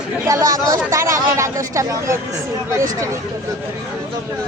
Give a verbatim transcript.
গেল আগস্ট, তার আগের আগস্ট আমি দিয়ে দিচ্ছি টেস্ট।